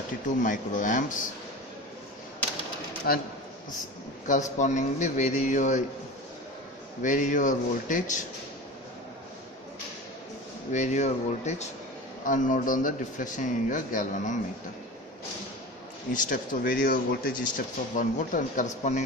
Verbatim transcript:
thirty-two microamps, and correspondingly vary your vary your voltage vary your voltage and note down the deflection in your galvanometer. In steps, so vary your voltage in steps of one volt and corresponding